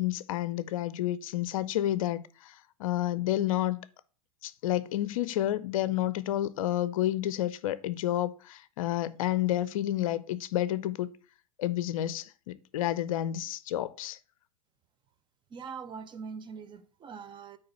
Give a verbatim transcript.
and graduates in such a way that uh, they'll not, like in future they're not at all uh, going to search for a job, uh, and they're feeling like it's better to put a business rather than these jobs. Yeah, what you mentioned is a uh,